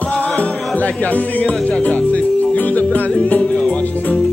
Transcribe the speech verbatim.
I like y'all singing or cha-cha. Use the piano.